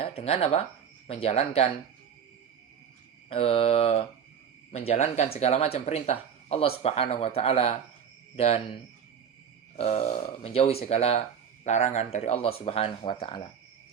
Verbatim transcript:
ya, dengan apa? Menjalankan uh, menjalankan segala macam perintah Allah Subhanahu wa taala dan uh, menjauhi segala larangan dari Allah Subhanahu wa taala.